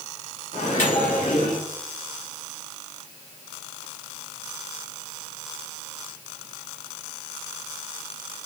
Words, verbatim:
(no speech)